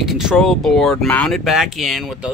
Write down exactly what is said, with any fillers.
control board mounted back in with those